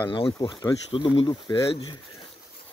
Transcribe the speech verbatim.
Canal importante, todo mundo pede.